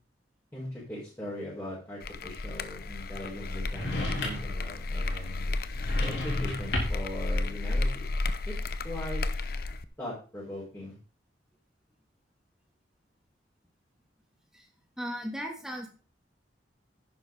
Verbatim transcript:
Intricate story about artificial intelligence becoming functional and the implications for humanity. It's quite thought provoking. Uh, that sounds